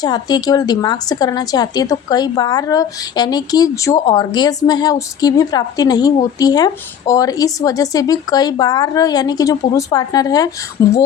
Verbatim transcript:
चाहती है, केवल दिमाग से करना चाहती है, तो कई बार यानी कि जो ऑर्गेज़्म है उसकी भी प्राप्ति नहीं होती है। और इस वजह से भी कई बार यानी कि जो पुरुष पार्टनर है वो